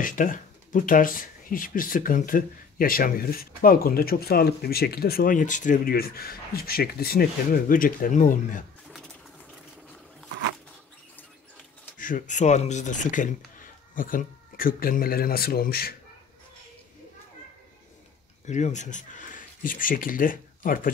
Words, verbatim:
İşte bu tarz hiçbir sıkıntı yaşamıyoruz. Balkonda çok sağlıklı bir şekilde soğan yetiştirebiliyoruz. Hiçbir şekilde sineklenme ve böceklenme olmuyor. Şu soğanımızı da sökelim. Bakın köklenmeleri nasıl olmuş. Görüyor musunuz? Hiçbir şekilde arpacık